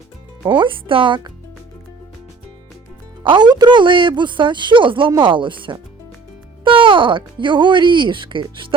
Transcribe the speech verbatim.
Ось так. А у тролейбуса що зламалося? Так, його ріжки.